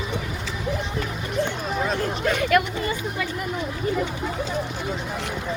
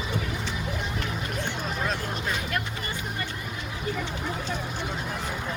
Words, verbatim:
Я буду наступать на ногу.